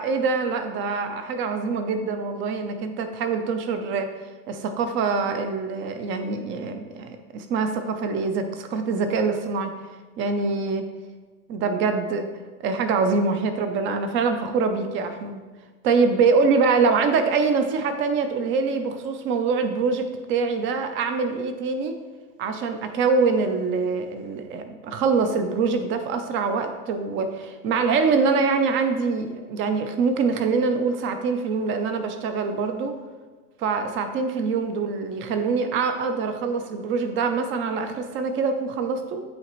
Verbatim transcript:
ايه ده؟ لا ده حاجة عظيمة جدا والله، انك انت تحاول تنشر الثقافة ال- يعني اسمها الثقافة الايه ذك- ثقافة الذكاء الاصطناعي يعني. ده بجد حاجة عظيمة وحياة ربنا، انا فعلا فخورة بيك يا احمد. طيب قولي بقى، لو عندك اي نصيحة تانية تقولها لي بخصوص موضوع البروجكت بتاعي ده، اعمل ايه تاني عشان اكون ال ال- اخلص البروجكت ده في اسرع وقت، ومع العلم ان انا يعني عندي يعني ممكن نخلينا نقول ساعتين في اليوم لان انا بشتغل برضو. فساعتين في اليوم دول يخلوني أ- اقدر اخلص البروجكت ده مثلا على اخر السنة كده اكون خلصته.